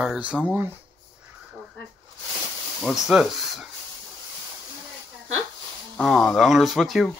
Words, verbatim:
Hire someone? Okay. What's this? Huh? Oh, the owner's with you?